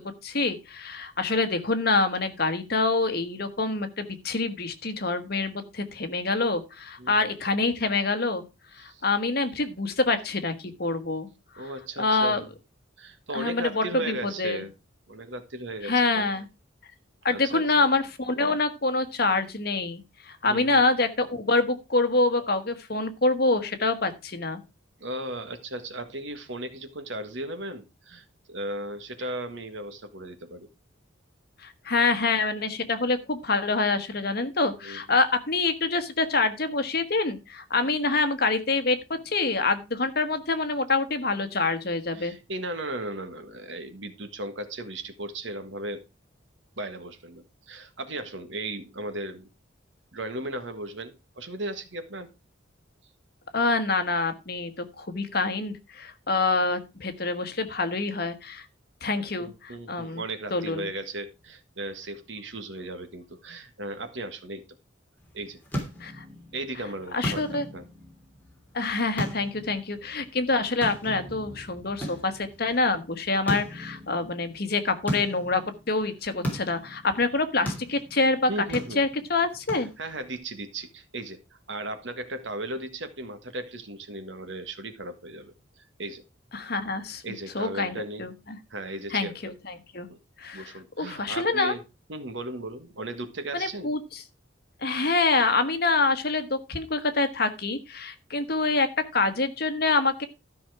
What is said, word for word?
করছি। আসলে দেখুন না, মানে গাড়িটাও এইরকম একটা বিচ্ছিরি বৃষ্টি ঝড়ের মধ্যে থেমে গেল, হুম। আর এখানেই থেমে গেল। আমি না ঠিক বুঝতে পারছি না কি করব। ও আচ্ছা আচ্ছা। আহ তো হ্যাঁ, অনেক মানে রাত্তির বড্ড হয়ে গেছে। বিপদে। অনেক রাত্তির হয়ে গেছে তো। হ্যাঁ, আর আচ্ছা দেখুন না, আচ্ছা। আমার ফোনেও না কোনো চার্জ নেই। হুম আমি না হুম। যে একটা উবার বুক করব বা কাউকে ফোন করব, সেটাও পাচ্ছি না। আহ, আচ্ছা আচ্ছা, আপনি কি ফোনে কিছুক্ষণ চার্জ দিয়ে নেবেন? আহ, সেটা আমি ব্যবস্থা করে দিতে পারি। হ্যাঁ হ্যাঁ, মানে সেটা হলে খুব ভালো হয় আসলে, জানেন তো। হুম হুম। আহ, আপনি একটু জাস্ট এটা চার্জে বসিয়ে দিন। আমি না হয় আমি গাড়িতেই ওয়েট করছি। আধ ঘন্টার মধ্যে মানে মোটামুটি ভালো চার্জ হয়ে যাবে। এই না না না না না না না, এই বিদ্যুৎ চমকাচ্ছে, বৃষ্টি পড়ছে, এরকম ভাবে বাইরে বসবেন না। আপনি আসুন, এই আমাদের ড্রয়িং রুমে না হয় বসবেন। অসুবিধা আছে কি আপনার? আহ, না না, আপনি তো খুবই কাইন্ড। ভেতরে বসলে ভালোই হয়। Thank you. হুম হুম হুম, অনেক রাত্রি চলুন। হয়ে গেছে। সেফটি ইস্যুস হয়ে যাবে কিন্তু। আহ, আপনি আসুন, এই তো, এই যে এইদিকে আমার ঘরটা, আসলে হ্যাঁ। হ্যাঁ হ্যাঁ, থ্যাংক ইউ থ্যাংক ইউ। কিন্তু আসলে আপনার এত সুন্দর সোফা সেটটায় না বসে আমার আহ, মানে ভিজে কাপড়ে নোংরা করতেও ইচ্ছে করছে না। আপনার কোনো প্লাস্টিকের চেয়ার বা হুম হুম কাঠের হুম। চেয়ার কিছু আছে? হ্যাঁ হ্যাঁ, দিচ্ছি দিচ্ছি। এই যে, আর আপনাকে একটা টাওয়েলও দিচ্ছি, আপনি মাথাটা অ্যাটলিস্ট মুছে নিন, নাহলে শরীর খারাপ হয়ে যাবে। এই যে, হ্যাঁ হ্যাঁ, এই যে সো কাইন্ড টাওয়েলটা অফ নিন। ইউ। হ্যাঁ, এই যে থ্যাংক ইউ চেয়ারটা। Thank you. বসুন। উফ, আসলে আপনি, না, হুম হুম, বলুন বলুন, অনেক দূর থেকে মানে আসছেন? বুঝ হ্যাঁ, আমি না আসলে দক্ষিণ কলকাতায় থাকি, কিন্তু এই একটা কাজের জন্য আমাকে